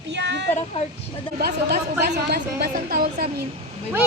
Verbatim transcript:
Yan. Yung parang heart shape. Ubas, ubas, ubas, ubas, ubas ang tawag sa amin. Wait.